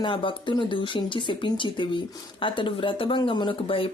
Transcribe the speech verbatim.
నా భక్తును దూషించి శపించితివి. అతడు వ్రతభంగమునకు భయ